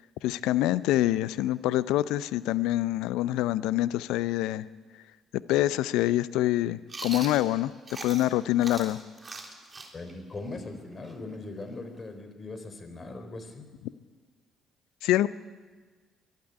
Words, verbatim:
físicamente y haciendo un par de trotes y también algunos levantamientos ahí de, de pesas y ahí estoy como nuevo, ¿no? Después de una rutina larga. ¿Y comes al final? Bueno, llegando ahorita ibas a cenar o algo así. Sí, algo